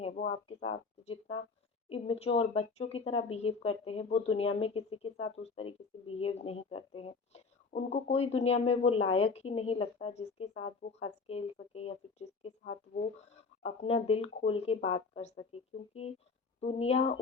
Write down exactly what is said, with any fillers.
हैं, वो आपके साथ जितना इमेच्योर बच्चों की तरह बिहेव करते हैं, वो दुनिया में किसी के साथ उस तरीके से बिहेव नहीं करते हैं। उनको कोई दुनिया में वो लायक ही नहीं लगता जिसके साथ वो हंस खेल सके या फिर जिसके साथ वो अपना दिल खोल के बात कर सके, क्योंकि दुनिया